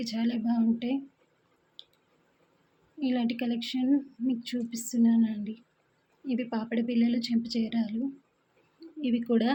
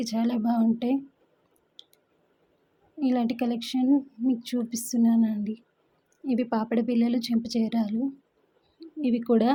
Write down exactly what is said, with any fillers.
చాలా బాగుంటాయి. ఇలాంటి కలెక్షన్ మీకు చూపిస్తున్నానండి. ఇవి పాపడి బిళ్ళలు, చెంపు చీరాలు. ఇవి కూడా